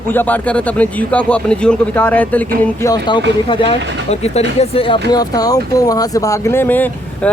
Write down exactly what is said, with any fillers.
पूजा पाठ कर रहे थे, अपनी जीविका को, अपने जीवन को बिता रहे थे, लेकिन इनकी अवस्थाओं को देखा जाए और किस तरीके से अपनी अवस्थाओं को वहाँ से भागने में